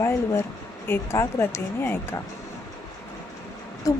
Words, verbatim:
मोबाईलवर एकाग्रतेने ऐका. तुम